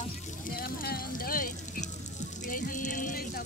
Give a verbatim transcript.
Hindi naman, doy. Pwede